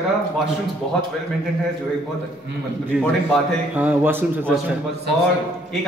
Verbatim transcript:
Washrooms बहुत well maintain है, जो एक बहुत इम्पोर्टेंट बात है। हाँ, वॉशरूम सबसे अच्छा। और एक